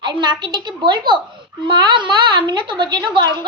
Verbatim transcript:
আর মাকে ডেকে বলবো, মা মা আমি না তোমার জন্য গরম